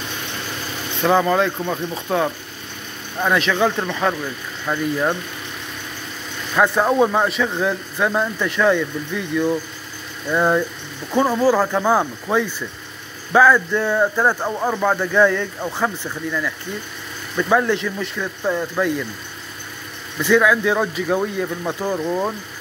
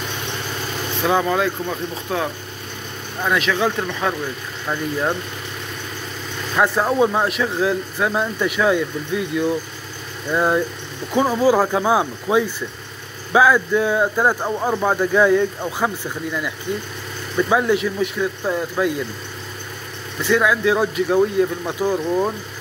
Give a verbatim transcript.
السلام عليكم اخي مختار. انا شغلت المحرك حاليا. هسه اول ما اشغل زي ما انت شايف بالفيديو آه بكون امورها تمام كويسه. بعد آه ثلاث او اربع دقائق او خمسه خلينا نحكي بتبلش المشكله تبين. بصير عندي رجه قويه في الموتور هون